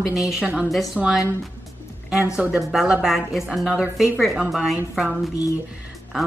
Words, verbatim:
combination on this one. And so the Bella bag is another favorite of mine from the um,